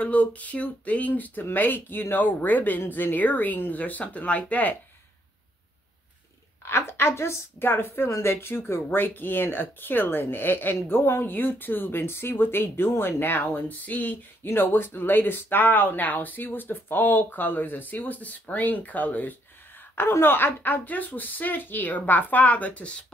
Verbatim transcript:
little cute things to make, you know, ribbons and earrings or something like that. I, I just got a feeling that you could rake in a killing and, and go on YouTube and see what they doing now and see, you know, what's the latest style now, see what's the fall colors and see what's the spring colors. I don't know. I, I just was sent here by Father to